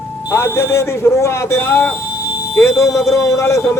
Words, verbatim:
ਅੱਜ ਦੇ ਦੀ ਸ਼ੁਰੂਆਤ ਆ। ਇਹ ਤੋਂ ਮਗਰੋਂ ਆਉਣ ਵਾਲੇ ਸਮੇਂ